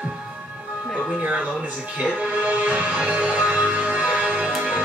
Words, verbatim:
But when you're alone as a kid,